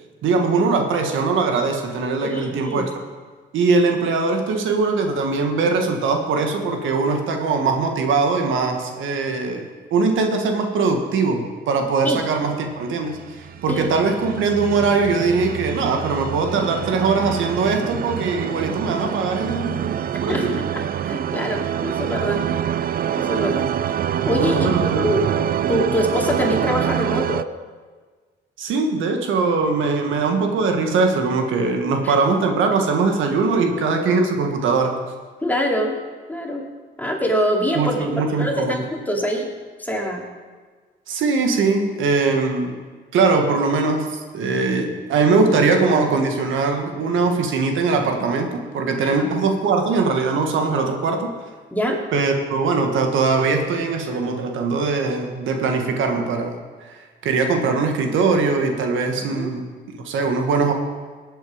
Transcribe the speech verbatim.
digamos, uno lo aprecia, uno lo agradece tener el, el tiempo extra. Y el empleador estoy seguro que también ve resultados por eso, porque uno está como más motivado y más... Eh, uno intenta ser más productivo para poder sacar más tiempo, ¿entiendes? Porque tal vez cumpliendo un horario yo diría que no, pero me puedo tardar tres horas haciendo esto porque igualito me van a pagar. Claro, eso es verdad. Eso es verdad. Oye, ¿tu, tu esposa también trabaja remoto? Sí, de hecho me, me da un poco de risa eso, como que nos paramos temprano, hacemos desayuno y cada quien en su computadora. Claro, claro. Ah, pero bien, porque por lo menos están juntos ahí. O sea, Sí, sí. eh, claro, por lo menos eh, a mí me gustaría como acondicionar una oficinita en el apartamento, porque tenemos dos cuartos y en realidad no usamos el otro cuarto. ¿ya? Pero bueno, to- todavía estoy en eso, como tratando de, de planificarme para... Quería comprar un escritorio y tal vez, mm, no sé, unos buenos